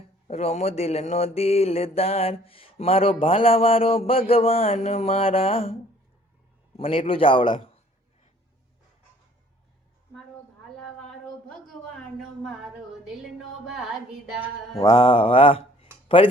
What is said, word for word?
રોમો દિલનો દિલદાર, મારો ભાલાવાળો ભગવાન મારા. મને એટલું જ આવડે. મારો ભાલાવાળો ભગવાન મારો દિલનો ભાગીદાર. વાહ વાહ.